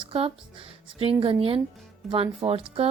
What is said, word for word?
cups, spring onion one fourth cup,